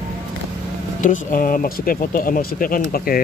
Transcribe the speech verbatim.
Terus uh, maksudnya foto uh, maksudnya kan pakai